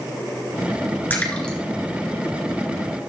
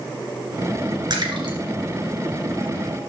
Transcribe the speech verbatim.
(no speech)